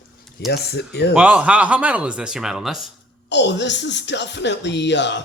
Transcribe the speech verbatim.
Yes, it is. Well, how, how metal is this, your metalness? Oh, this is definitely... Uh,